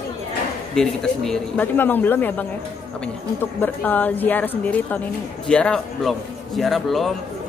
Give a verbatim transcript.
diri kita sendiri. Berarti memang belum ya Bang ya? Apanya? Untuk ber, uh, ziarah sendiri tahun ini? Ziarah belum, ziarah hmm. belum.